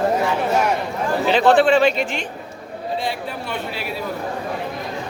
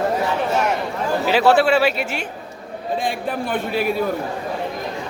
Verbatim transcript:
এটা কত করে ভাই কেজি? এটা একদম নয়শো টাকা কেজি।